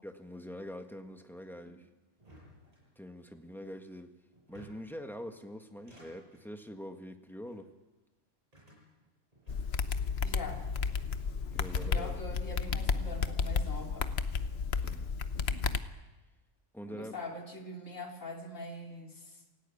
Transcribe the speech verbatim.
Pior que o museu é legal, ele tem umas músicas legais. Tem umas músicas bem legais dele. Mas no geral, assim, eu ouço mais rap. Você já chegou a ouvir Criolo? Já. Criolo eu ouvia bem mais quando eu era um pouco mais nova. Quando eu era... gostava, tive meia fase mais